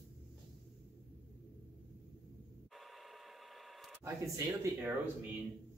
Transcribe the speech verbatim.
I can say that the arrows mean